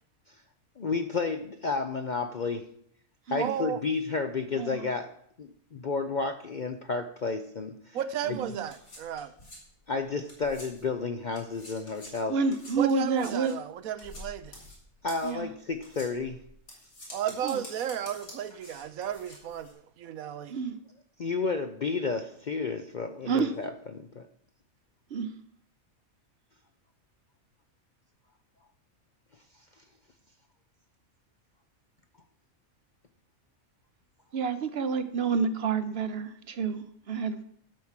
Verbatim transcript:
We played uh, Monopoly. I actually Oh, beat her because I got Boardwalk and Park Place, and what time was I, that? Or, uh, I just started building houses and hotels. When what who was time was that? that? Uh, with? what time you played? Uh, Yeah. like six thirty. Oh, if I was there, I would have played you guys. That would be fun. You and Ellie. You would have beat us too, is what would have happened. But Yeah, I think I like knowing the card better too. I had